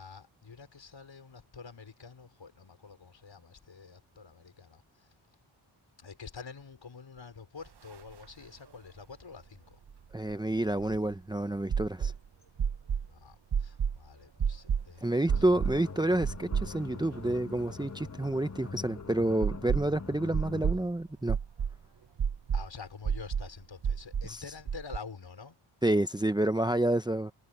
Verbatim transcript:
Y una que sale un actor americano, joder, no me acuerdo cómo se llama este actor americano, eh, que están en un como en un aeropuerto o algo así. ¿Esa cuál es? ¿La cuatro o la cinco? Eh, me vi la uno igual, no, no me he visto otras. Ah, vale, pues, eh, me he visto me he visto varios sketches en YouTube de como así chistes humorísticos que salen, pero verme otras películas más de la uno, no. Ah, o sea, como yo estás entonces. Entera, entera la uno, ¿no? Sí, sí, sí, pero más allá de eso...